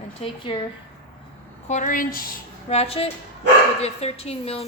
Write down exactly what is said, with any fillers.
And take your quarter inch ratchet with your thirteen millimeter